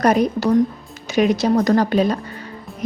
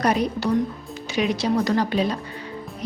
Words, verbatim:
कारी दोन थ्रेडच्या मधून आपल्याला